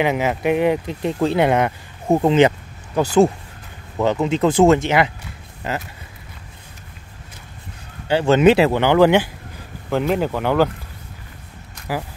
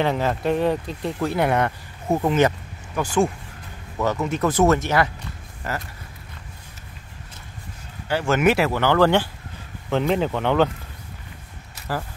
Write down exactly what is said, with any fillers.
Đây là cái cái cái quỹ này là khu công nghiệp cao su của công ty cao su anh chị ha. Đó. Đấy, vườn mít này của nó luôn nhé, vườn mít này của nó luôn. Đó.